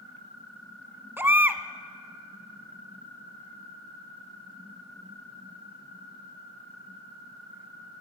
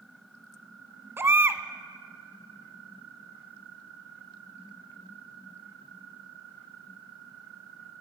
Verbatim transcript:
(no speech)